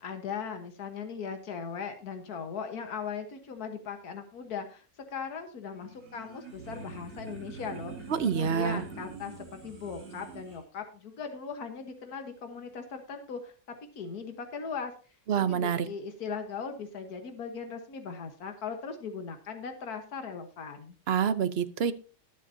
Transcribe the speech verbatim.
Ada, misalnya nih ya, cewek dan cowok yang awalnya itu cuma dipakai anak muda, sekarang sudah masuk kamus besar bahasa Indonesia loh. Oh Kemudian iya, kata seperti bokap dan nyokap juga dulu hanya dikenal di komunitas tertentu, tapi kini dipakai luas. wah Begitu menarik. sih, istilah gaul bisa jadi bagian resmi bahasa kalau terus digunakan dan terasa relevan. Ah, begitu.